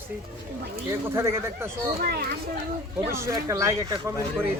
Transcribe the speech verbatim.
কে কোথা থেকে দেখতেছো অবশ্যই একটা লাইক একটা কমেন্ট করে